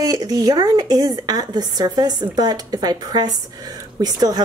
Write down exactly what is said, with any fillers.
The yarn is at the surface, but if I press, we still have